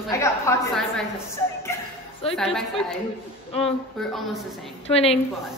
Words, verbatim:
Like I got pockets. Side by side. Side by side. Oh. We're almost the same. Twinning. But